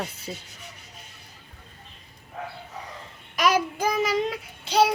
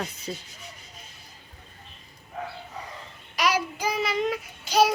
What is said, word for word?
আসছে।